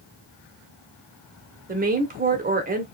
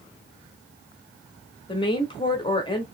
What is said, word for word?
The main port or end